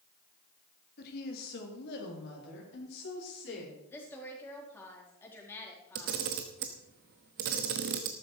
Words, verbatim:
But he is so little, Mother, and so sick. The Story Carol paused, a dramatic pause.